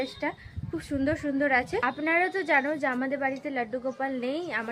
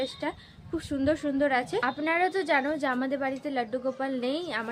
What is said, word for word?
খুব সুন্দর সুন্দর আছে। আপনারা তো জানো যে আমাদের বাড়িতে লাড্ডু গোপাল নেই।